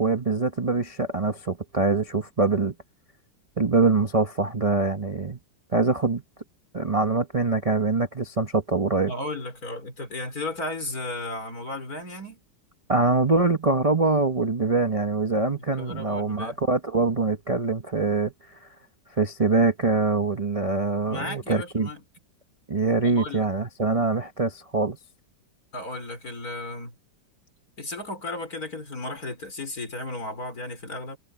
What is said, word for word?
وبالذات باب الشقة نفسه كنت عايز أشوف باب ال- الباب المصفح ده يعني. كنت عايز أخد معلومات منك يعني، بإنك لسه مشطب قريب. اقول لك أقول. انت يعني انت دلوقتي عايز آه، على موضوع البيبان يعني. على موضوع الكهرباء والبيبان يعني، وإذا أمكن الكهرباء لو والبيبان. معاك وقت برضه نتكلم في في السباكة وال... معاك يا باشا وتركيب. معاك. يا ريت اقول لك يعني، أحسن أنا محتاس خالص. اقول لك ال- السباكه والكهرباء كده كده في المراحل التاسيس يتعاملوا مع بعض يعني في الاغلب.